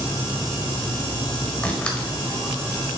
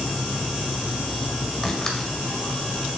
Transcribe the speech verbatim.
(no speech)